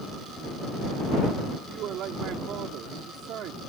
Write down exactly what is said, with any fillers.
You are like my father, and besides,